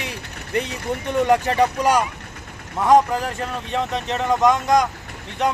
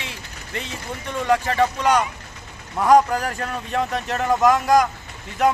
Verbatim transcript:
వెయ్యి గొంతులు లక్ష డప్పుల మహా ప్రదర్శనను విజయవంతం చేయడంలో భాగంగా నిజాం